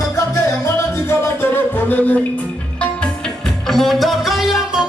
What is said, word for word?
Kaka ya mwana tika batolo polele. Modaka ya